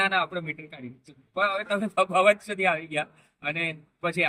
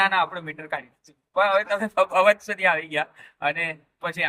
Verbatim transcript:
ના આપણે મીટર કાઢી દીધું. પણ હવે તમે ભવન સુધી આવી ગયા અને પછી